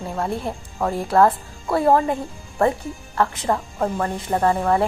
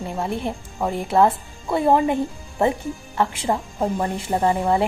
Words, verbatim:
वाली है और ये क्लास कोई और नहीं बल्कि अक्षरा और मनीष लगाने वाले हैं।